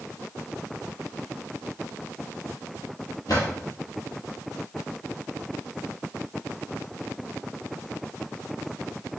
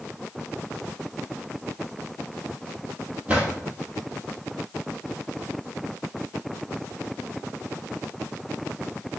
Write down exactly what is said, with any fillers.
(no speech)